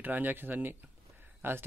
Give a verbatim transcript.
transactions అన్నీ